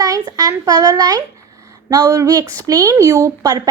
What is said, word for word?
lines and parallel line. Now we will be explain you perpendicular